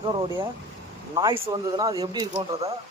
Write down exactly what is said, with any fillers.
ஸ்பீக்கரோடைய noise வந்ததுன்னா அது எப்படி இருக்கும்ன்றத